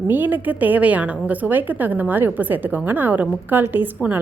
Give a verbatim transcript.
மீனுக்கு தேவையான உங்கள் சுவைக்கு தகுந்த மாதிரி உப்பு சேர்த்துக்கோங்க. நான் ஒரு முக்கால் டீஸ்பூன்